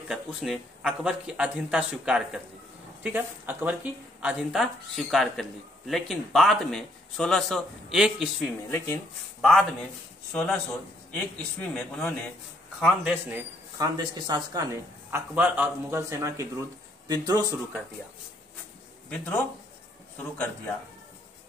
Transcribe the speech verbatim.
कर उसने अकबर की अधीनता स्वीकार कर ली। ठीक है, अकबर की अधीनता स्वीकार कर ली। लेकिन बाद में सोलह सौ एक ईस्वी में लेकिन बाद में सोलह सौ एक ईस्वी में उन्होंने खानदेश ने खानदेश के शासकों ने अकबर और मुगल सेना के विरुद्ध विद्रोह शुरू कर दिया विद्रोह शुरू कर दिया